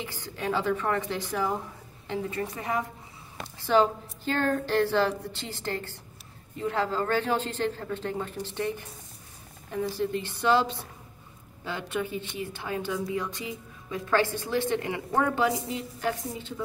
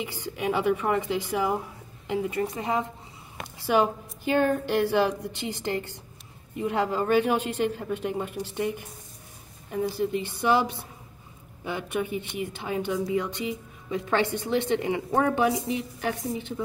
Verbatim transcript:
and other products they sell and the drinks they have. So here is uh, the cheesesteaks. You would have original cheesesteak, pepper steak, mushroom steak, and this is the subs, uh, turkey, cheese, Italian done B L T, with prices listed in an order button next to each of them.